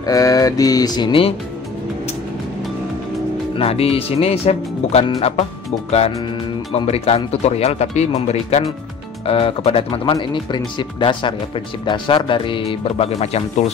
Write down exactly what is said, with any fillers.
eh, di sini. Nah, di sini saya bukan apa? Bukan memberikan tutorial, tapi memberikan eh, kepada teman-teman ini prinsip dasar ya, prinsip dasar dari berbagai macam tools